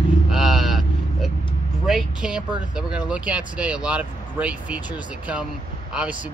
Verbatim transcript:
Uh, a great camper that we're going to look at today. A lot of great features that come, obviously,